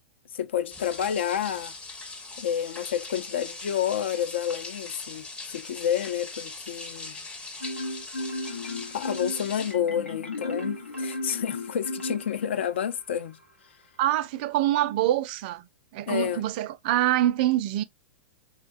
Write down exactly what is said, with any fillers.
Você pode trabalhar é, uma certa quantidade de horas além, se, se quiser, né? Porque a bolsa não é boa, né? Então, isso é uma coisa que tinha que melhorar bastante. Ah, fica como uma bolsa. É como que É, você. Ah, entendi.